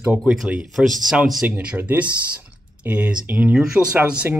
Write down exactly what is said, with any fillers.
Go quickly. First, sound signature. This is a neutral sound signature.